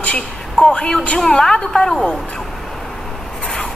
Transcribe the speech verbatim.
correu de um lado para o outro.